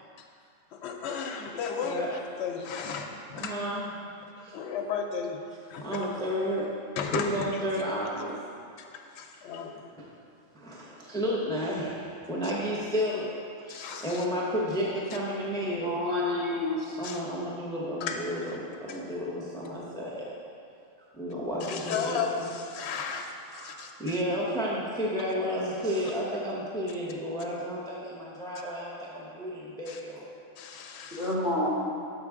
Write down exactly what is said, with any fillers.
That was your birthday. Huh? Your birthday. On the third. It's on the third of August. Look now, when I get settled, and when my projector come in the mail, I'm gonna do a little bit. I'm gonna do a little something outside. We're gonna watch it. Yeah, I'm trying to figure out what I'm gonna put it. I think I'm gonna put it in the garage. I don't think in my driveway. I don't think I'm gonna do it in the bedroom. Your mom.